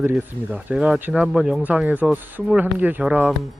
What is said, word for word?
드리겠습니다. 제가 지난번 영상에서 이십일 개 결함